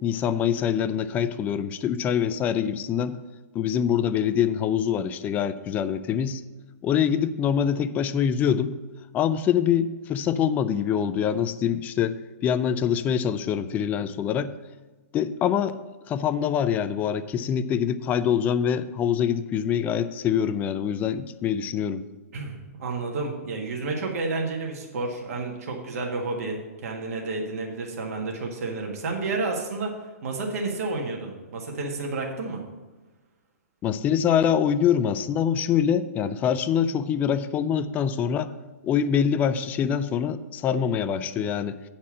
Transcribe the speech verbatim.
Nisan Mayıs aylarında kayıt oluyorum işte üç ay vesaire gibisinden. Bu bizim burada belediyenin havuzu var işte gayet güzel ve temiz. Oraya gidip normalde tek başıma yüzüyordum. Ama bu sene bir fırsat olmadı gibi oldu ya nasıl diyeyim işte bir yandan çalışmaya çalışıyorum freelance olarak. De, ama kafamda var yani bu ara kesinlikle gidip kaydolacağım ve havuza gidip yüzmeyi gayet seviyorum yani o yüzden gitmeyi düşünüyorum. Anladım. Ya yüzme çok eğlenceli bir spor. Hem çok güzel bir hobi. Kendine de edinebilirsen ben de çok sevinirim. Sen bir ara aslında masa tenisi oynuyordun. Masa tenisini bıraktın mı? Masa tenisi hala oynuyorum aslında ama şöyle yani karşımda çok iyi bir rakip olmadıktan sonra oyun belli başlı şeyden sonra sarmamaya başlıyor yani.